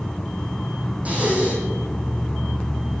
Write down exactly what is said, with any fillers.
(no speech)